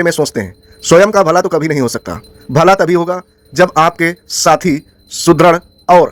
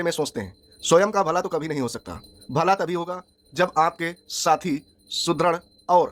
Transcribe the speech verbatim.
में सोचते हैं। स्वयं का भला तो कभी नहीं हो सकता। भला तभी होगा जब आपके साथी सुदृढ़ और